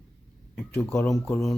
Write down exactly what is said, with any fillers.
একটু গরম করুন।